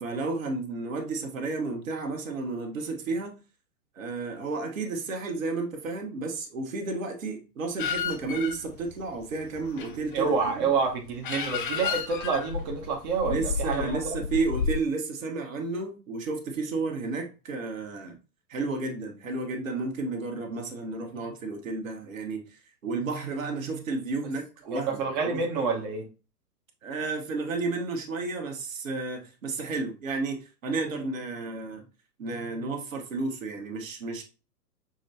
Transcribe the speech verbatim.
فلو هنودي سفرية ممتعة مثلا ونتبسط فيها، آه، هو أكيد الساحل زي ما أنت فاهم، بس وفي دلوقتي راس الحكمة كمان لسه بتطلع وفيها كام أوتيل كده اوعى جديد. اوعى في الجديد منه، بس دي لحقت تطلع، دي ممكن نطلع فيها ولا في حاجة لسه منها لسه طلعت؟ في أوتيل لسه سامع عنه وشفت فيه صور هناك، آه، حلوة جدا حلوة جدا. ممكن نجرب مثلا نروح نقعد في الأوتيل ده يعني. والبحر بقى أنا شفت الفيو بس هناك هيبقى في وهم الغالي وهم منه ولا ايه؟ آه، في الغالي منه شوية، بس آه، بس حلو يعني. هنقدر ن... ن... نوفر فلوسه يعني، مش مش